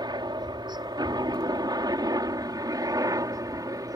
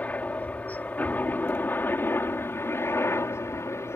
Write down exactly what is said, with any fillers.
(no speech)